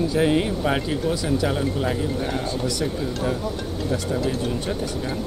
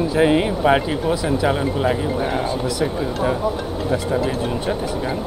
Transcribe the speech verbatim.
चाहिँ पार्टीको सञ्चालनको लागि आवश्यक दस्तावेज हुन्छ, त्यसै कारण